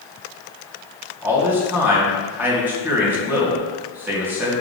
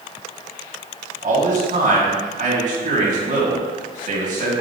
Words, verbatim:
All this time, I had experienced little, save a sense